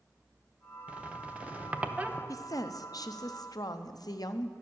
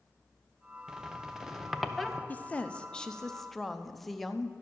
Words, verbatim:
He says she's as strong as a young